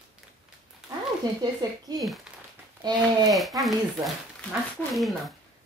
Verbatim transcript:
Ah, gente, esse aqui é camisa masculina.